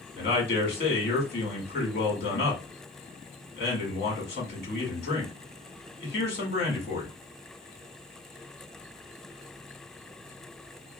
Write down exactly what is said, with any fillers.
And I dare say you're feeling pretty well done up, and in want of something to eat and drink. Here's some brandy for you.